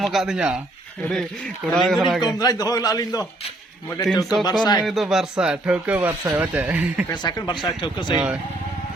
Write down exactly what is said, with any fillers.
Mukha niya. Jadi kurang kurang. Doh lalin doh. Maka Barca itu Barca, Thoko Barca baca. Pesakan Barca Thoko sih.